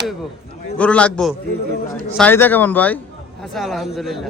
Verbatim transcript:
গরু লাগবো। চাহিদা কেমন ভাই? আচ্ছা, আলহামদুলিল্লাহ।